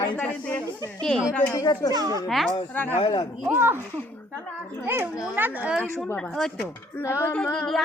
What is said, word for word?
হ্যাঁ